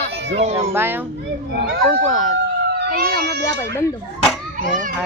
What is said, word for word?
જો બાય કોણ કોણ આવ્યા હતા? એ અમે બે ભાઈ બંધો.